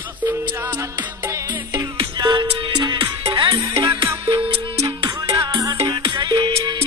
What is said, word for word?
(no speech)